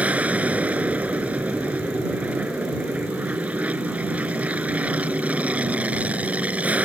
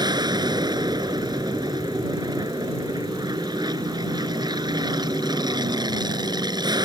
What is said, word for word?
(no speech)